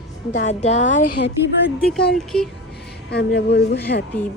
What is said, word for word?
দাদার happy birthday কালকে, আমরা বলবো হ্যাপি